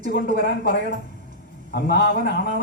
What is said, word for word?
കൊണ്ടുവരാൻ പറയണം. അന്നാ അവൻ ആണാണ്